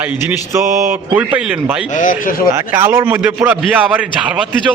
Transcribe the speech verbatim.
এই জিনিস তো কই পাইলেন ভাই? কালোর মধ্যে পুরা বিয়া বাড়ির ঝাড়বাতি চল